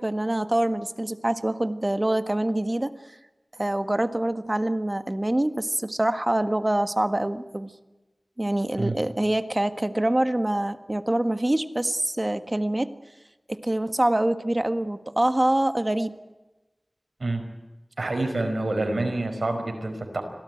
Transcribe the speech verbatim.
إن أنا أطوّر من الskills بتاعتي وآخُد لغة كمان جديدة، آآ وجرّبت برضه أتعلّم ألماني، بس بصراحة اللغة صعبة أوي، أوي. يعني ال إمم. هي ك كgrammar ما يعتبر ما فيش، بس كلمات، الكلمات صعبة أوي وكبيرة أوي ونطقها غريب. إمم. حقيقي فعلًا هو الألماني صعب جدًا في التعلُّم.